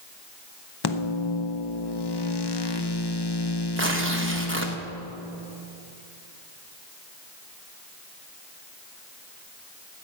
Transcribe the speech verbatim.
(no speech)